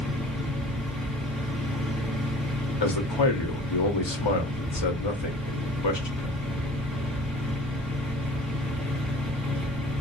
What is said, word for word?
As the quadrille, he only smiled and said nothing when he questioned him.